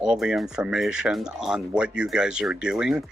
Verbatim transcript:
all the information on what you guys are doing.